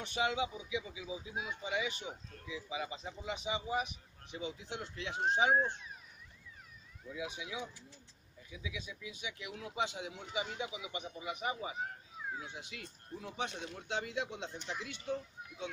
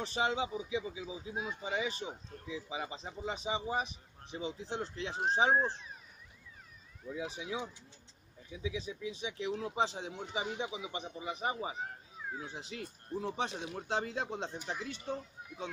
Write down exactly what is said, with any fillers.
Nos salva, ¿por qué? Porque el bautismo no es para eso, porque para pasar por las aguas se bautizan los que ya son salvos. Gloria al Señor. Hay gente que se piensa que uno pasa de muerta a vida cuando pasa por las aguas, y no es así. Uno pasa de muerta a vida cuando acepta a Cristo y cuando